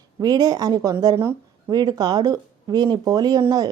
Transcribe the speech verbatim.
వీడే అని కొందరును, వీడు కాడు, వీని పోలియున్న